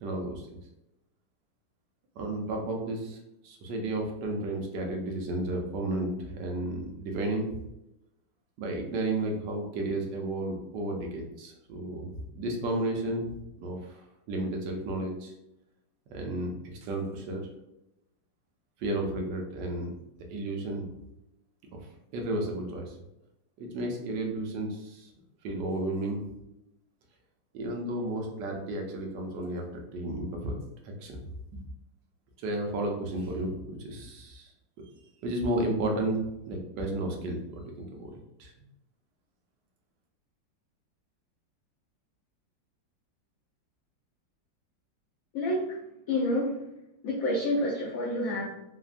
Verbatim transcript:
and all those things. On top of this, society often frames career decisions as permanent and defining by ignoring like how careers evolve over decades. So this combination of limited self-knowledge and external pressure, fear of regret, and the illusion of irreversible choice, which makes career decisions feel overwhelming, even though most clarity actually comes only after taking imperfect action. So I have a follow-up question for you, which is which is more important, like passion or skill? What do you think about it? Like, you know, the question first of all you have